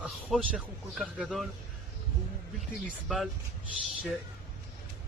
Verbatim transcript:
החושך הוא כל כך גדול והוא בלתי נסבל ש...